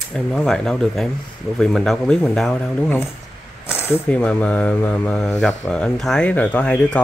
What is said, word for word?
Em nói vậy đâu được em, bởi vì mình đâu có biết mình đau đâu đúng không? Trước khi mà mà mà, mà gặp anh Thái rồi có hai đứa con